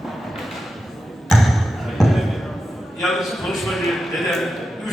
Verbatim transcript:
Yalnız konuşma diye dedem